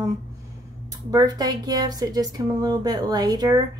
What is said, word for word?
um, birthday gifts that just come a little bit later.